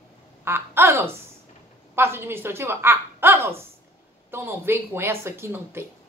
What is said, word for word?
há anos. Parte administrativa há anos. Então não vem com essa que não tem.